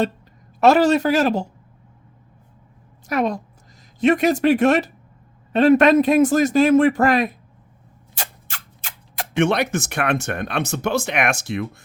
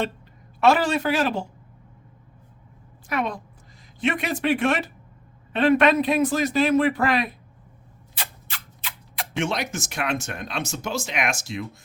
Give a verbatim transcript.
Utterly forgettable. Oh well. You kids be good, and in Ben Kingsley's name we pray. If you like this content, I'm supposed to ask you,